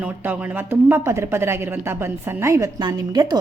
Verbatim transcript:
ನೋಡ್ತಾ ಹೋಗೋಣ. ತುಂಬ ಪದರ ಪದರ ಆಗಿರುವಂಥ ಬನ್ಸನ್ನು ಇವತ್ತು ನಾನು ನಿಮಗೆ ತೋ